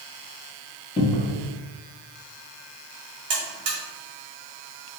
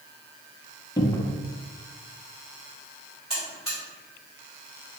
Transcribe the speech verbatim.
(no speech)